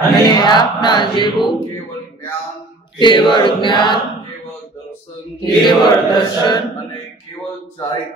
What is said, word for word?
અને આપના જેવું કેવળ જ્ઞાન કેવળ જ્ઞાન કેવળ દર્શન કેવળ દર્શન અને કેવળ ચારિત્ર